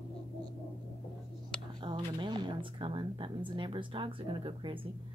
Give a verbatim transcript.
Uh-oh, the mailman's coming. That means the neighbor's dogs are going to go crazy.